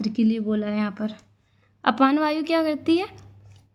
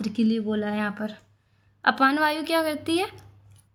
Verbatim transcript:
के लिए बोला है यहाँ पर। अपान वायु क्या करती है?